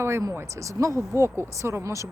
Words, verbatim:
емоції. З одного боку, сором може